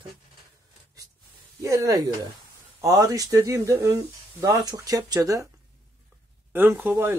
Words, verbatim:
zaten. İşte yerine göre. Ağrı işlediğimde ön, daha çok kepçede ön kovayla